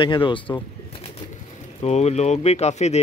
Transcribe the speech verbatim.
देखें दोस्तों, तो लोग भी काफ़ी देर